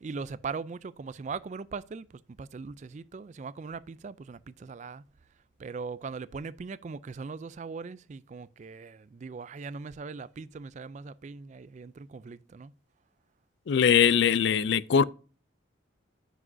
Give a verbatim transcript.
Y lo separo mucho. Como si me voy a comer un pastel, pues un pastel dulcecito. Si me voy a comer una pizza, pues una pizza salada. Pero cuando le pone piña, como que son los dos sabores. Y como que digo, ah, ya no me sabe la pizza, me sabe más a piña. Y ahí entra un conflicto, ¿no? Le, le, le, le cor-